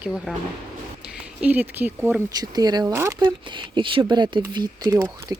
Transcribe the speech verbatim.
кілограми. І рідкий корм чотири лапи. Якщо берете від трьох